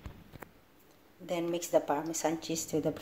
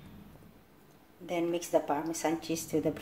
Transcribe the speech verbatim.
Then mix the Parmesan cheese to the